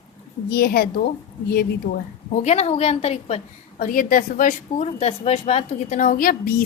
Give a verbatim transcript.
ये है दो, ये भी दो है, हो गया ना, हो गया अंतर इक्वल। और ये दस वर्ष पूर्व दस वर्ष बाद, तो कितना हो गया बीस।